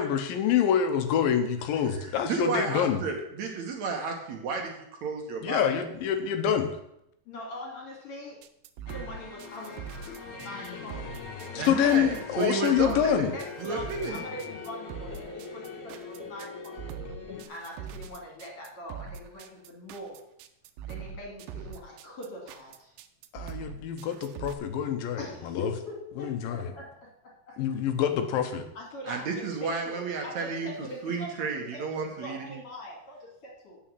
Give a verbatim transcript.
Bro, she knew where it was going. You closed. That's your day done. This, is this why I asked you? Why did you close your mouth? Yeah, you're, you're, you're done. No, honestly, the money was out of my So then, so also you you're done. done. You've got the profit. Go enjoy it, my love. Go enjoy it. You, you've got the profit. And this is why when we are telling you to swing trade, you don't want to eat it.